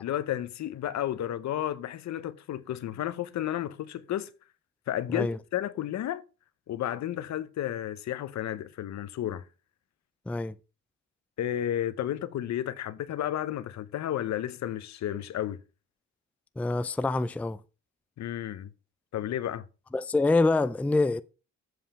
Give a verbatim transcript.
اللي هو تنسيق بقى ودرجات، بحيث ان انت تدخل القسم. فانا خفت ان انا ما ادخلش القسم، فاجلت ايوه السنه كلها. وبعدين دخلت آه، سياحه وفنادق في المنصوره. ايوه. إيه طب انت كليتك حبيتها بقى بعد ما دخلتها، ولا لسه مش مش قوي؟ آه، الصراحة مش قوي. امم طب ليه بقى؟ بس ايه بقى ان